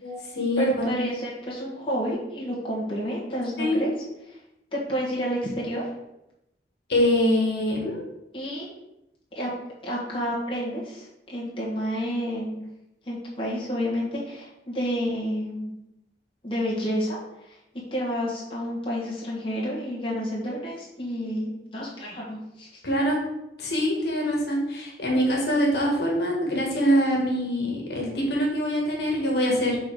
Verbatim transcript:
Sí, Pero bueno, podría ser pues un hobby y lo complementas, ¿no sí. crees? Te puedes ir al exterior Eh, y a- acá aprendes el tema de, en tu país, obviamente, de, de belleza y te vas a un país extranjero y ganas en dólares y no, claro. claro, sí, tienes razón. En mi caso, de todas formas, gracias a mi, el título que voy a tener, yo voy a ser